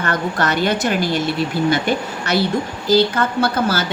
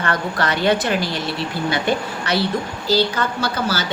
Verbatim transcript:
ಹಾಗೂ ಕಾರ್ಯಾಚರಣೆಯಲ್ಲಿ ವಿಭಿನ್ನತೆ. ಐದು ಏಕಾತ್ಮಕ ಮಾದರಿ